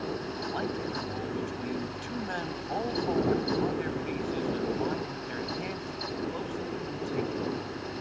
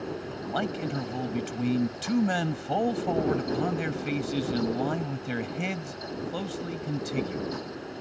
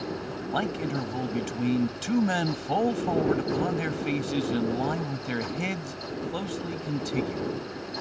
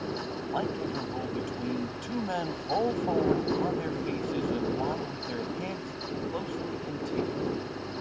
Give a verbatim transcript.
like interval between two men fall forward upon their faces in line with their heads closely contiguous.